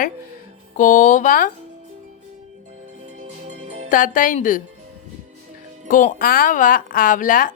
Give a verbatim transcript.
Goa Tata Indu. Con ava habla